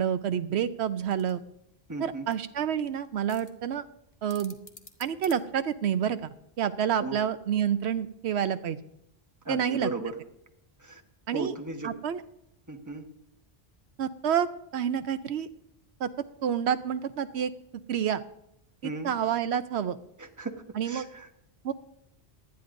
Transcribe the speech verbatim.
कधी ब्रेकअप झालं. हं, तर हं. अशा वेळी ना मला वाटतं ना अ, आणि ते लक्षात येत नाही बरं का, की आपल्याला हो. आपल्यावर नियंत्रण ठेवायला पाहिजे. ते अगदी नाही लक्षात बरोबर. येत. आणि हो, तुम्ही जे आपण हं, हं. सतत काही ना काहीतरी सतत तोंडात म्हणतात ना, ती एक क्रिया, ती हं. चावायलाच हवं आणि मग हो.